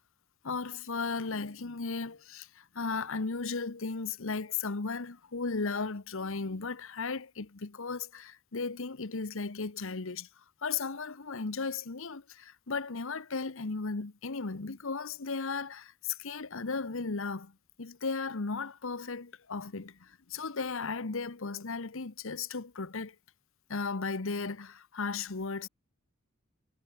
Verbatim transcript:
or for liking a uh, unusual things like someone who loved drawing but hide it because they think it is like a childish, or someone who enjoys singing but never tell anyone anyone because they are scared other will laugh if they are not perfect of it, so they hide their personality just to protect uh, by their harsh words.